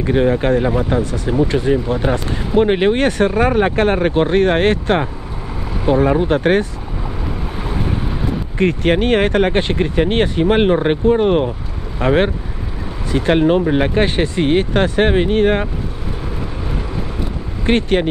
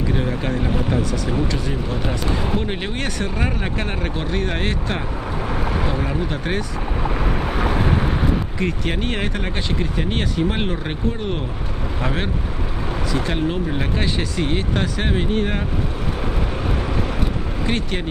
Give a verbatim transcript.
Creo de acá de La Matanza, hace mucho tiempo atrás. Bueno, y le voy a cerrar acá la recorrida esta por la ruta tres. Cristianía, esta es la calle Cristianía, si mal no recuerdo. A ver si está el nombre en la calle. Sí, esta es avenida Cristianía.